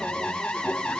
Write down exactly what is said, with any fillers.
(no speech)